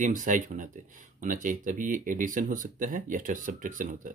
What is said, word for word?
Same size होना होना चाहिए, तभी ये एडिशन हो सकता है या सब्ट्रैक्शन होता है।